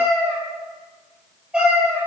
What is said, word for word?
(no speech)